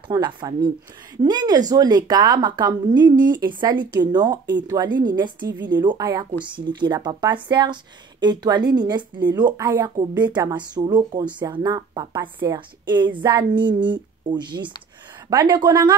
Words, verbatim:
prend la famille. Nini zoleka makambu nini esali que non Étoile Nines T V lelo aya ko silike la papa Serge Étoile Nines lelo aya ko beta masolo concernant papa Serge eza nini au juste bande konanga